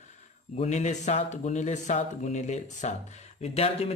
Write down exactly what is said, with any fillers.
गुणिले सात गुणिले सात गुणिले सात. विद्यार्थी